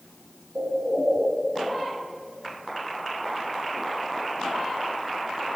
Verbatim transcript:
(no speech)